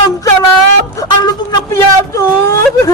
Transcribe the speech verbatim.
Ang sarap! Ang lutong na piyato!